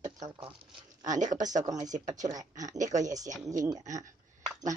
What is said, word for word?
不銹鋼啊，呢、這個不銹鋼係寫不出來啊，呢、這個也是很硬嘅啊。嗱，